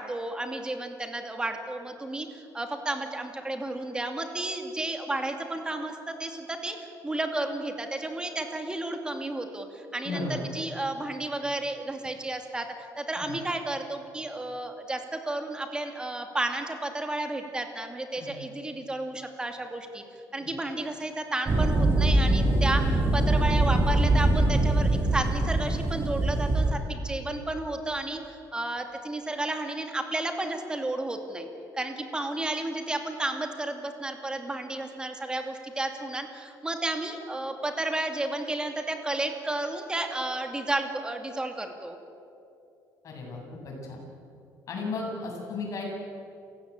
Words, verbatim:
वाढतो. आम्ही जेवण त्यांना द वाढतो. मग तुम्ही अ, फक्त आमच्या आमच्याकडे भरून द्या. मग ती जे वाढायचं पण काम असतं ते सुद्धा ते मुलं करून घेतात. त्याच्यामुळे त्याचाही लोड कमी होतो आणि नंतर बरोबर. जी अ, भांडी वगैरे घासायची असतात, तर तर आम्ही काय करतो, की अ, जास्त करून आपल्या अ, पानांच्या पत्रावळ्या भेटतात ना, म्हणजे त्याच्या इझिली डिझॉल्व्ह होऊ शकतात अशा गोष्टी. कारण की भांडी घासायचा ताण पण होत नाही आणि त्या पत्रावळ्या वापरल्या तर आपण त्याच्यावर एक साध निसर्गाशी पण जोडलं जातो आणि सात्विक जेवण पण होतं आणि अ, त्याची निसर्गाला हानी नाही आणि आपल्याला पण जास्त लोड होत नाही. कारण की पाहुणे आली म्हणजे ते आपण कामच करत बसणार, परत भांडी घासणार, सगळ्या गोष्टी त्याच होणार. मग त्या आम्ही अ, पत्रावळ्या जेवण केल्यानंतर त्या कलेक्ट करून त्या अ, डिझॉल्व्ह अ, डिझॉल्व्ह करतो. अरे वाह! खूपच छान. आणि मग असं तुम्ही काय